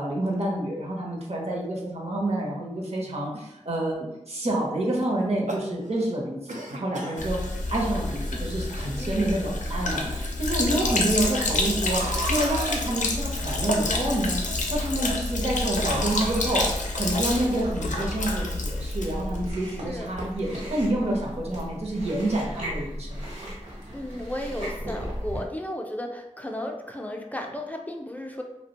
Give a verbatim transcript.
灵魂伴侣，然后他们突然在一个非常浪漫，然后一个非常呃小的一个范围内，就是认识了彼此，然后两个人就爱上了彼此，就是很深的那种爱。就是也有很多人会讨论说，因为当时他们是要传染的，然后呢，那他们就是在这种讨论之后，可能要面对很多这样的解释，然后他们自己的差异。那你有没有想过这方面，就是延展他们的人生？嗯，我也有想过，因为我觉得可能可能感动它并不是说